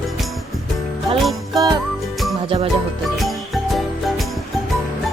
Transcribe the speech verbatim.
হালকা ভাজা ভাজা হতে দেব।